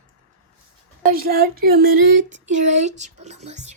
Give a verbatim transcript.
Arkadaşlar Cameron Rage bana basıyor.